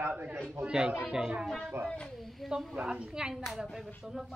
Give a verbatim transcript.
chạy chạy ใจ ต้มร้อนง่ายได้เราไปผสม